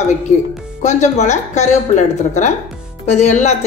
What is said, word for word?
அவைக்கு கொஞ்சம் போல் கருவேப்பிலை எடுத்துருக்கிறேன். இப்போ இது எல்லாத்தையும்